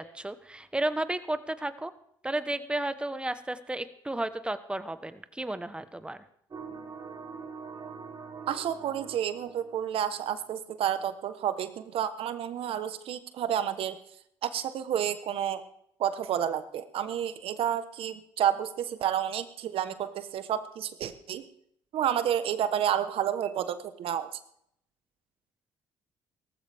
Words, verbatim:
যাচ্ছ, এরমভাবেই করতে থাকো। তাহলে দেখবে হয়তো উনি আস্তে আস্তে একটু হয়তো তৎপর হবেন। কি মনে হয় তোমার? আশা করি যে এভাবে করলে আস- আস্তে আস্তে তারা তৎপর হবে, কিন্তু আমার মনে হয় আরো স্ট্রিক্ট ভাবে আমাদের একসাথে হয়ে কোনো কথা বলা লাগবে। আমি এটা আর কি যা বুঝতেছি তারা অনেক ঢিলামি করতেছে সব কিছুতেই, এবং আমাদের এই ব্যাপারে আরো ভালোভাবে পদক্ষেপ নেওয়া উচিত।